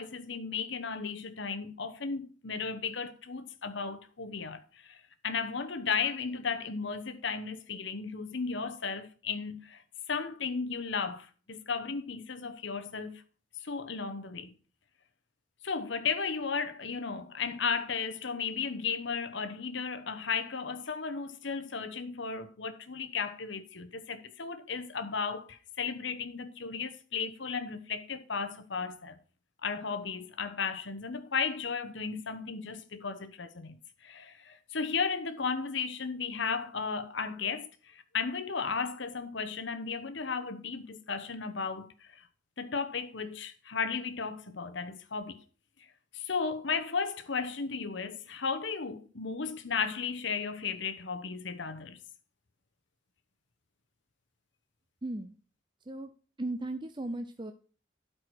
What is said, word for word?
choices we make in our leisure time often mirror bigger truths about who we are. And I want to dive into that immersive, timeless feeling, losing yourself in something you love, discovering pieces of yourself so along the way. So, whatever you are, you know, an artist or maybe a gamer, a reader, a hiker, or someone who's still searching for what truly captivates you, this episode is about celebrating the curious, playful, and reflective parts of ourselves, our hobbies, our passions, and the quiet joy of doing something just because it resonates. So, here in the conversation, we have uh, our guest. I'm going to ask her some question, and we are going to have a deep discussion about the topic which hardly we talks about, that is hobby. So, my first question to you is, how do you most naturally share your favorite hobbies with others? Hmm. So, thank you so much for